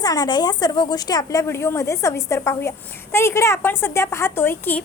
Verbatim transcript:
जाणार आहे ह्या सर्व गोष्टी आपल्या व्हिडिओमध्ये सविस्तर पाहूया। तर इकडे आपण सध्या पाहतोय की